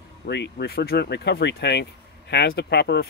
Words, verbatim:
re refrigerant recovery tank has the proper